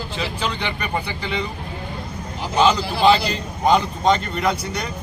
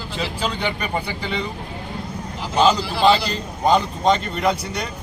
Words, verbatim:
చర్చలు జరిపే ప్రసక్తి లేదు. వాళ్ళు తుపాకీ వాళ్ళు తుపాకీ వీడాల్సిందే.